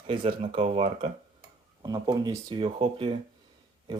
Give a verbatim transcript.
гейзерна кавоварка. Вона повністю її охоплює і